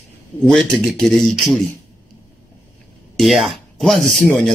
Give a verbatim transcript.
wetegekere ichuli. Yeah, kubanza sinonya